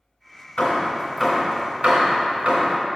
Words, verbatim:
(no speech)